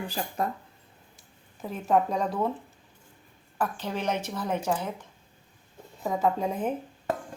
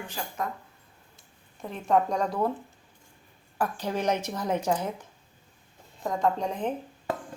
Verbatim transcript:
घेऊ शकता. तर इथं आपल्याला दोन अख्ख्या वेलायची घालायच्या आहेत. तर आता आपल्याला हे